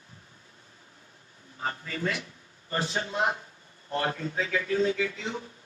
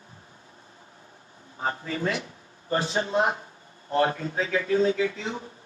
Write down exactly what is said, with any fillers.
आखिरी में question mark और इंटरगेटिव नेगेटिव